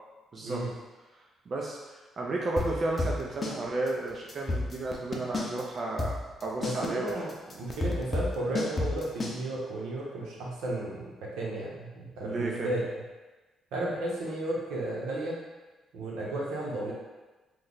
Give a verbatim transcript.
بالظبط. بس امريكا برضو فيها مثلا تمثال الحريه كان دي من الاسباب اللي انا عايز اروح ابص عليها. مشكله تمثال الحريه موجوده في نيويورك، ونيويورك مش احسن مكان يعني. ليه كده؟ انا بحس نيويورك غاليه والاجواء فيها مضلمه،